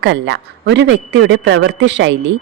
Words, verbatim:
ക്കല്ല ഒരു വ്യക്തിയുടെ പ്രവൃത്തി ശൈലി